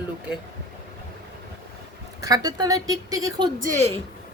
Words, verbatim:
লুকে খাটের তলায় টিকটিকি খুঁজছে।